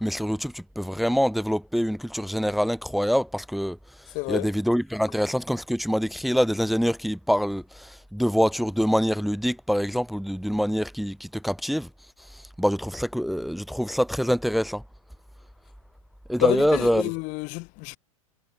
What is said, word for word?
Mais sur YouTube, tu peux vraiment développer une culture générale incroyable parce que C'est il y a vrai. des vidéos hyper intéressantes comme ce que tu m'as décrit là, des ingénieurs qui parlent de voitures de manière ludique, par exemple, ou de- d'une manière qui, qui te captive. Bah, je trouve ça que, euh, je trouve ça très intéressant. Et Dans la d'ailleurs, vérité, euh, euh, je,